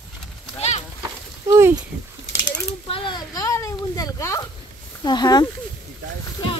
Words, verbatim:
Uy. Le digo un palo delgado, le digo un delgado. Ajá.